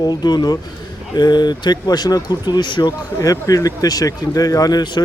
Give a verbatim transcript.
olduğunu, tek başına kurtuluş yok, hep birlikte şeklinde yani